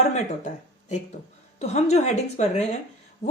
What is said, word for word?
format होता है एक तो तो हम जो हेडिंग्स पढ़ रहे हैं